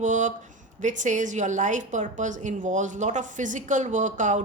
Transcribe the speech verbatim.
work which says your life purpose involves a lot of physical workout,